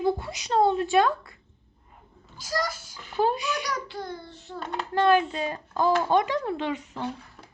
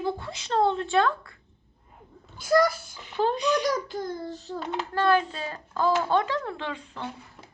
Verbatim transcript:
Bu kuş ne olacak? Sus. Kuş. Burada dursun. Nerede? Aa, orada mı dursun?